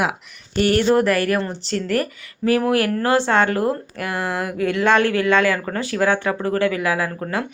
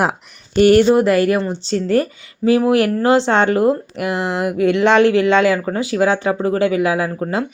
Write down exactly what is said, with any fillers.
ఏదో ధైర్యం వచ్చింది. మేము ఎన్నోసార్లు వెళ్ళాలి వెళ్ళాలి అనుకున్నాం, శివరాత్రి అప్పుడు కూడా వెళ్ళాలనుకున్నాం.